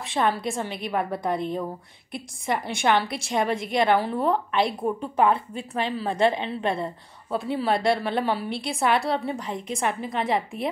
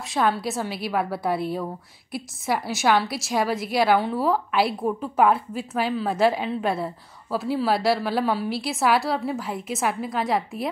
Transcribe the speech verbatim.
शाम के समय की बात बता रही है वो कि शाम के छः बजे के अराउंड वो आई go to park with my mother and brother, वो अपनी मदर मतलब मम्मी के साथ और अपने भाई के साथ में कहाँ जाती है,